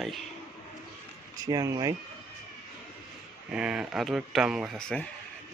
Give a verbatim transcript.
Chiang Mai আরও একটা আম গাছ আছে